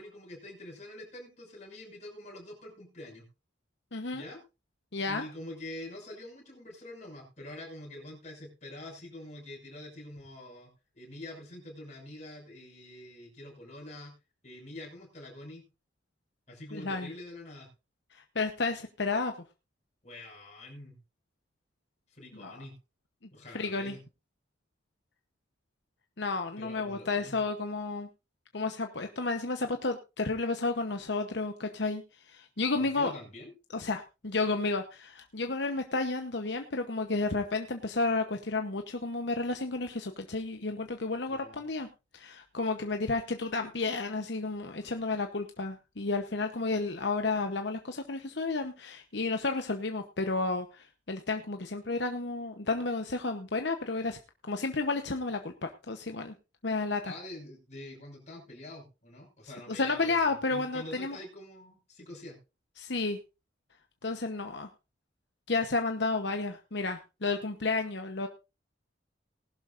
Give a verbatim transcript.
como que está interesado en el stand, entonces la amiga invitó como a los dos para el cumpleaños. Uh-huh. ¿Ya? ¿Ya? Y como que no salió mucho, conversaron nomás, pero ahora como que el Juan está desesperado, así como que tiró así como, eh, Milla, preséntate a una amiga, eh, quiero polola, eh, Milla, ¿cómo está la Connie? Así como la... terrible de la nada. Pero está desesperada, pues. Weón. Friconi. Friconi. No, no me gusta eso, como, como se ha puesto, más encima se ha puesto terrible pesado con nosotros, ¿cachai? Yo conmigo, o sea, yo conmigo, yo con él me estaba llevando bien, pero como que de repente empezó a cuestionar mucho como mi relación con el Jesús, ¿cachai? Y encuentro que igual no correspondía. Como que me tira, es que tú también, así como echándome la culpa. Y al final como que él, ahora hablamos las cosas con el Jesús y, y nosotros resolvimos, pero él estaba como que siempre era como dándome consejos en buena, pero era como siempre igual echándome la culpa. Entonces igual me da lata. Ah, de, de cuando estaban peleados, ¿o no? O sea, no, o sea, no peleados, pero cuando, cuando tenemos... como... psicosía. Sí, entonces no, ya se ha mandado varias. Mira, lo del cumpleaños, lo...